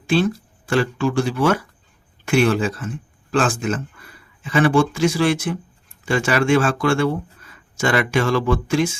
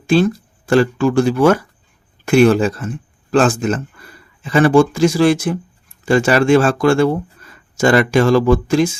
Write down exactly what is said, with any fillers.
তিন, তাহলে two to the power three হলো, এখানে প্লাস দিলাম। এখানে বত্রিশ রয়েছে, তাহলে চার দিয়ে ভাগ করে দেবো, চার আটটে হলো বত্রিশ,